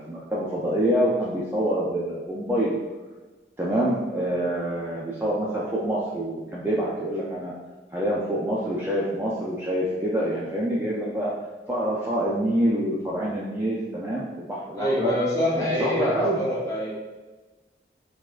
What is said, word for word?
مركبة فضائية وكان بيصور ب- بموبايله. تمام. آه بيصور مثلا فوق مصر، وكان بيبعت يقول لك انا حاليا فوق مصر وشايف مصر وشايف كده، يعني فاهمني، جايب لك بقى ف- ف- النيل وفرعين النيل، تمام، والبحر ايوه الاحمر. ايوه، صور كانت حقيقيه، صور مش قوي. خرافه، ايوه.